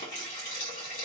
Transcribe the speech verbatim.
(no speech)